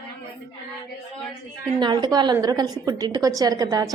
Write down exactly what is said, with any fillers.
ఇన్నాళ్ళకి వాళ్ళందరూ కలిసి పుట్టింటికి వచ్చారు కదా.